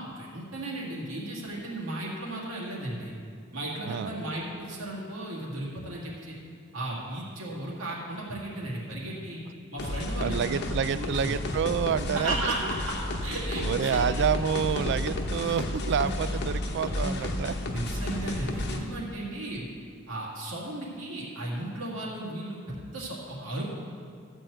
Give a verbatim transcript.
వెంటనేనండి ఇంకేం చేశానంటే నేను మా ఇంట్లో మాత్రం వెళ్ళలేదండి. మా ఇంట్లో ఆ! అందరూ మా ఇంటికి వచ్చేసారనుకో ఇక దొరికిపోతానని చెప్పేసి ఆ బీచ్ చివరి వరకు ఆగకుండా పరిగెట్టానండి. పరిగెట్టి మా ఫ్రెండ్ వాళ్ళ ఇంటికి లగెత్తు, లగెత్తు, లగెత్తురో అంటారా? ఒరేయ్ ఆజాము లగెత్తు లేకపోతే దొరికిపోతావు అన్నట్రా? నిజంగానండి. ఎందుకు అంటే అండి ఆ సౌండ్‌కి ఆ ఇంట్లో వాళ్ళు వీళ్ళు పెద్ద సౌ అరుపు.